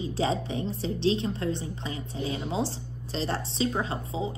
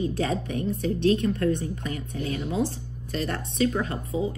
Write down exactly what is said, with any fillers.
dead things, so decomposing plants and animals. So that's super helpful.